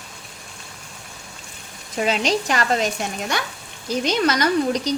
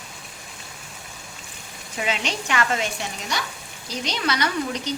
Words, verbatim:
చూడండి చేప వేసాను కదా, ఇది మనం ఉడికి